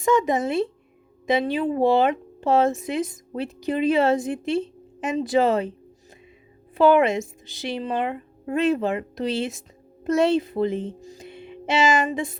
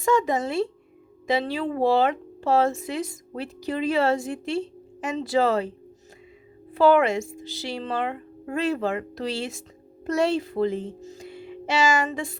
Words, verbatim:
Suddenly, the new world pulses with curiosity and joy. Forests shimmer, rivers twist playfully, and the